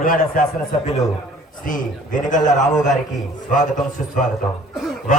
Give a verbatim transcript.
తెలంగాణ శాసనసభ్యులు శ్రీ వెనుగళ్ల రాము గారికి స్వాగతం సుస్వాగతం.